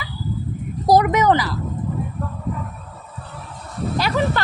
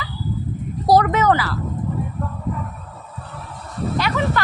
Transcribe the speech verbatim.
পড়বেও না। এখন